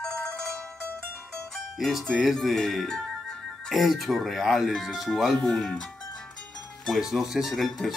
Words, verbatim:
Este es de hechos reales, de su álbum, pues no sé, será el tercer